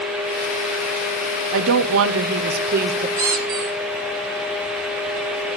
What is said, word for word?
I don't wonder he was pleased that